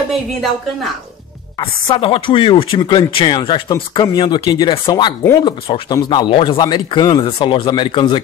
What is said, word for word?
Bem-vindo ao canal. Passada Hot Wheels, time Clan Channel, já estamos caminhando aqui em direção à Gôndola, pessoal. Estamos nas lojas americanas, essas lojas americanas aqui